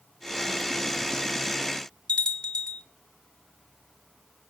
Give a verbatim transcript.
(no speech)